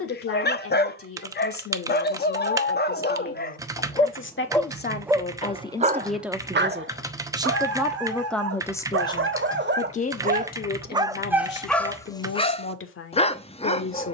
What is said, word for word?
declining ability of Miss Miller resonate at this behavior, and suspecting Sanford as the instigator of the visit, she could not overcome her displeasure, but gave way to it in a manner she thought the most mortifying, to Miss